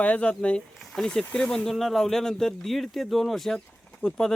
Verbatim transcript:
वाया जात नाही आणि शेतकरी बंधूंना लावल्यानंतर दीड ते दोन वर्षात उत्पादन